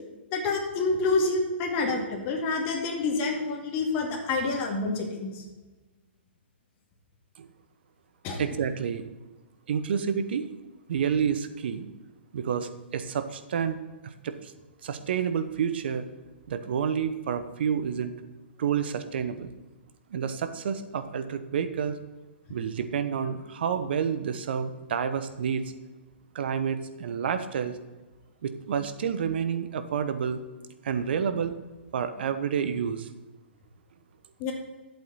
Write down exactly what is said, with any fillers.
that are inclusive and adaptable rather than designed only for the ideal urban settings. Exactly. Inclusivity really is key because a substan- a sustainable future that only for a few isn't truly sustainable. And the success of electric vehicles will depend on how well they serve diverse needs, climates, and lifestyles, which, while still remaining affordable and reliable for everyday use. Yep.